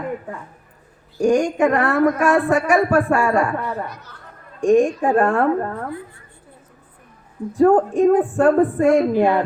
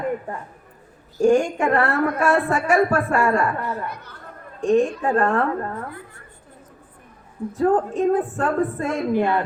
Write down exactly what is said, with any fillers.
एक राम का सकल पसारा, एक राम जो इन सब से न्यारा।